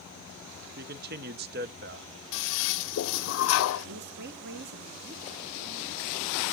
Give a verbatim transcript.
He continued steadfast. In sweet reasoning,